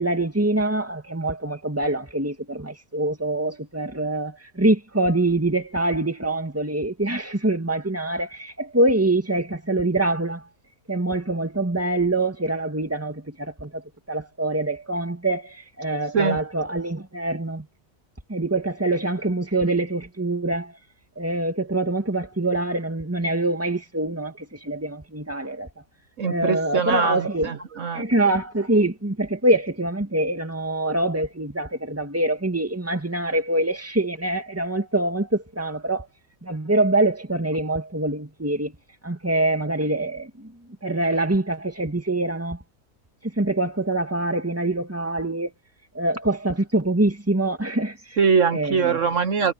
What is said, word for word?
La Regina, eh, che è molto molto bello, anche lì super maestoso, super eh, ricco di, di dettagli, di fronzoli, ti lascio solo immaginare. E poi c'è il castello di Dracula, che è molto molto bello, c'era la guida, no, che poi ci ha raccontato tutta la storia del conte, eh, Sì. tra l'altro all'interno eh, di quel castello c'è anche un museo delle torture, eh, che ho trovato molto particolare, non, non ne avevo mai visto uno, anche se ce li abbiamo anche in Italia in realtà. Eh, però sì, Impressionante. Ah, esatto, sì, perché poi effettivamente erano robe utilizzate per davvero, quindi immaginare poi le scene era molto, molto strano, però davvero bello e ci tornerei molto volentieri, anche magari le- per la vita che c'è di sera, no? C'è sempre qualcosa da fare, piena di locali, eh, costa tutto pochissimo. sì, anch'io in Eh, Romania